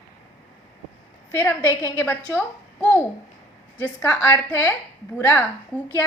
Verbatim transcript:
फिर हम देखेंगे बच्चों कू, जिसका अर्थ है बुरा। कू क्या